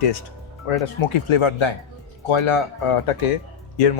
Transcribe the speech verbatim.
test, ওরা একটা smoky flavour দেয় কয়লাটাকে ইয়ের